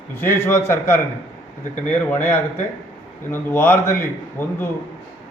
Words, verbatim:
ವಿಶೇಷವಾಗಿ ಸರ್ಕಾರನೇ ಇದಕ್ಕೆ ನೇರ ಹೊಣೆ ಆಗುತ್ತೆ. ಇನ್ನೊಂದು ವಾರದಲ್ಲಿ ಒಂದು